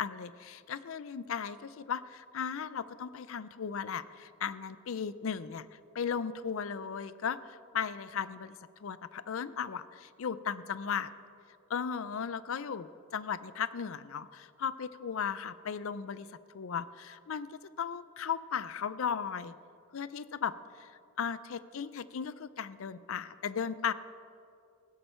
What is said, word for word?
ฟังเลย ก็คือเรียนไกด์ก็คิดว่า อา เราก็ต้องไปทางทัวร์แหละ อา งั้นปี หนึ่ง เนี่ยไปลงทัวร์เลย ก็ไปเลยค่ะในบริษัททัวร์ แต่เผอิญเราอะอยู่ต่างจังหวัด อือฮึ แล้วก็อยู่จังหวัดในภาคเหนือเนาะ พอไปทัวร์อะค่ะ ไปลงบริษัททัวร์ มันก็จะต้องเข้าป่าเข้าดอย เพื่อที่จะแบบ อ่า trekking trekking ก็คือการเดินป่า แต่เดินป่า